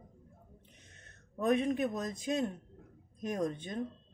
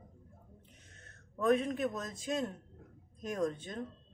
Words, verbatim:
অর্জুনকে বলছেন, হে অর্জুন,